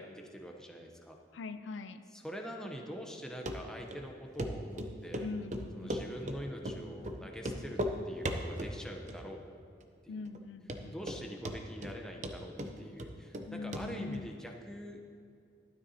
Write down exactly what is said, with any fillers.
できてるわけじゃないですか。はいはい。それなのにどうしてなんか相手のことを思って、うん、その自分の命を投げ捨てるっていうことができちゃうんだろうっていう、うん、どうして利己的になれないんだろうっていう、なんかある意味で逆